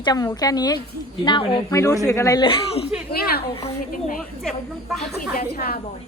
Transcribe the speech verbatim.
จมูกแค่นี้หน้าอกไม่รู้สึกอะไรเลยฉีดหน้าอกเขาเห็นยังไงเจ็บน้ำตาเขาฉีดยาชาบ่อย